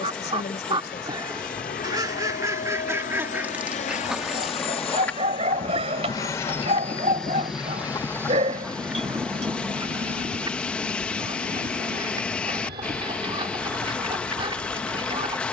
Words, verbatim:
So many scriptures.